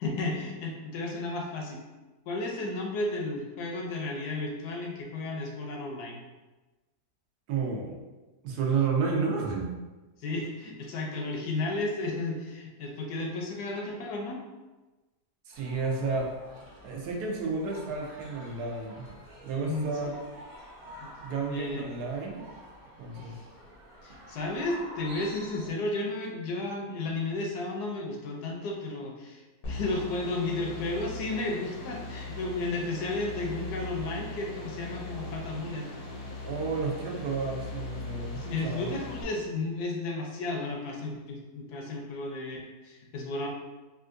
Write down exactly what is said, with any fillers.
Te voy a hacer una más fácil. ¿Cuál es el nombre del juego de realidad virtual en que juegan Sword Art Online? Oh, Sword Art Online, ¿no? Sí, exacto. El original es el, el- porque después se juegan otros juegos, ¿no? Sí, o sea, eh, sé que el segundo es Valheim Online. Luego Mm, sí. está Gungeon Eh, Online. Entonces, ¿Sabes? Te voy a ser sincero, yo no, yo el anime de Sao no me gustó tanto, pero los juegos, los videojuegos sí me gustan. Lo- En especial el de Gungan Online, que es como se llama como Fatal Bullet. oh, los quiero probar, sí, sí, sí, El está. Fatal Bullet es, es demasiado bueno para ser un, para ser un juego de Sword Art.